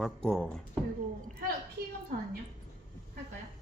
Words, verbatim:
맞고. 그리고 혈액 피 검사는요? 할까요?